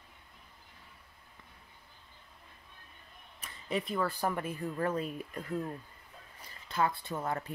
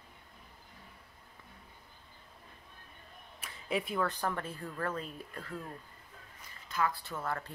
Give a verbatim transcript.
If you are somebody who really, who talks to a lot of people,